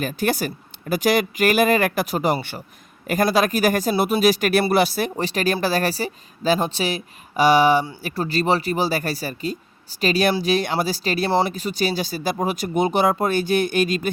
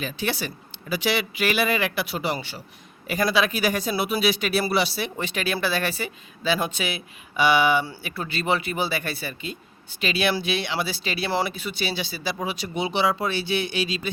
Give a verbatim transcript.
ঠিক আছে, এটা হচ্ছে ট্রেলারের একটা ছোট অংশ। এখানে তারা কি দেখাইছে, নতুন যে স্টেডিয়ামগুলো আসছে ওই স্টেডিয়ামটা দেখাইছে, দেন হচ্ছে একটু ড্রিবল ট্রিবল দেখাইছে আর কি। স্টেডিয়াম যে আমাদের স্টেডিয়ামে অনেক কিছু চেঞ্জ আসছে, তারপর হচ্ছে গোল করার পর এই যে এই রিপ্লেস